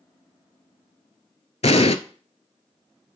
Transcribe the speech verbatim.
(no speech)